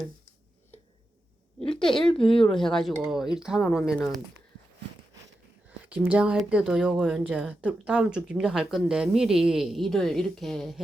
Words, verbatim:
일 대 일 비율로 해가지고 이렇게 담아 놓으면은 김장할 때도 요거 이제 다음 주 김장할 건데 미리 일을 이렇게 해